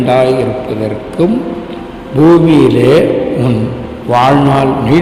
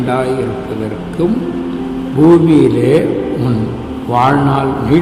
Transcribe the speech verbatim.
உண்டாயிருப்பதற்கும் பூமியிலே உன் வாழ்நாள்